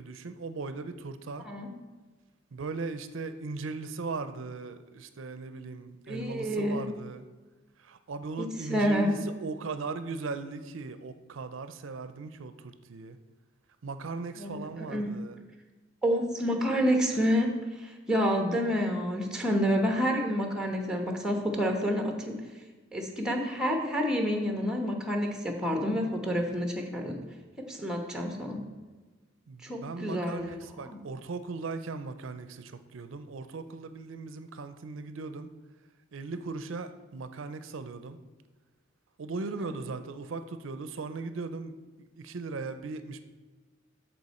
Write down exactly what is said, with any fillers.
düşün. O boyda bir turta. Hı. Böyle işte incirlisi vardı. İşte ne bileyim elmalısı İyi. vardı. Abi Hiç onun incirlisi sevmem. o kadar güzeldi ki. O kadar severdim ki o turtiyi. Makarnex falan vardı. Of, Makarnex mi? Ya deme ya. Lütfen deme. Ben her gün Makarnex yerim. Bak sana fotoğraflarını atayım. Eskiden her her yemeğin yanına Makarnex yapardım ve fotoğrafını çekerdim. Hepsini atacağım sana. Ben Çok güzeldi. Makarnex bak ortaokuldayken Makarnex'i çok yiyordum. Ortaokulda bildiğim bizim kantinde gidiyordum. elli kuruşa Makarnex alıyordum. O doyurmuyordu zaten ufak tutuyordu. Sonra gidiyordum iki liraya bir yetmiş